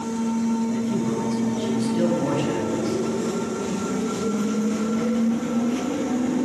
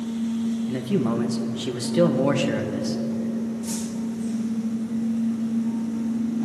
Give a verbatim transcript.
In a few moments, she was still more sure of this.